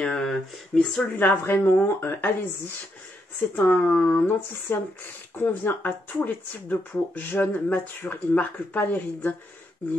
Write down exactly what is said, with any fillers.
Euh, mais celui-là, vraiment, euh, allez-y. C'est un anti-cerne qui convient à tous les types de peau, jeune, mature. Il ne marque pas les rides. Il